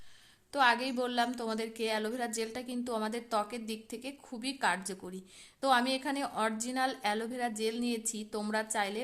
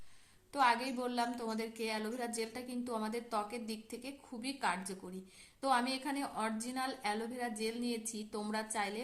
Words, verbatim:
তো আগেই বললাম তোমাদেরকে অ্যালোভেরা জেলটা কিন্তু আমাদের ত্বকের দিক থেকে খুবই কার্যকরী। তো আমি এখানে অরিজিনাল অ্যালোভেরা জেল নিয়েছি, তোমরা চাইলে